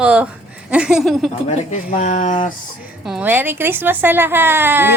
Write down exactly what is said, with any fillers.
Oh. Oh, Merry Christmas! Merry Christmas sa lahat!